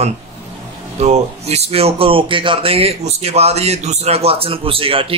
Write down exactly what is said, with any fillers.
तो इस पे ऊपर ओके कर देंगे। उसके बाद ये दूसरा क्वेश्चन पूछेगा, ठीक।